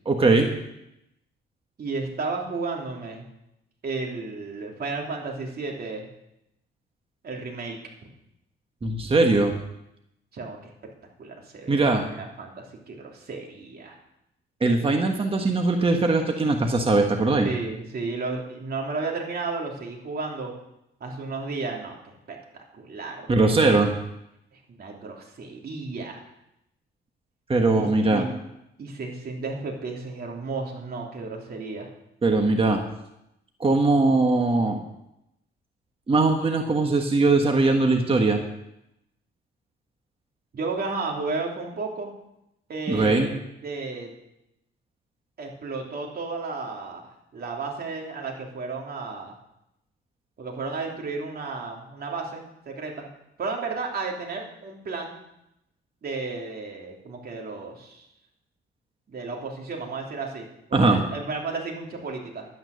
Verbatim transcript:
Ok. y estaba jugándome el Final Fantasy siete, el remake. ¿En serio? Chavo, qué espectacular se ve ese Mira, Final Fantasy, qué grosería. el Final Fantasy no fue el que descargaste aquí en la casa, ¿sabes? ¿Te acordáis? Sí, sí, lo- no me lo había terminado, lo seguí jugando hace unos días. No, qué espectacular, weón. Grosero. Es una grosería. Pero Y, mira, y, y sesenta F P S hermosos, no, qué grosería. pero mira, ¿cómo, más o menos cómo se siguió desarrollando la historia? Yo que ajá, jugué fue un poco. eh, Ok. eh, explotó toda la, la base a la que fueron a. Porque fueron a destruir una, una base secreta. Fueron en verdad a detener un plan de, de- como que de los de la oposición, vamos a decir así. Porque en, Ajá. en Final Fantasy hay mucha política.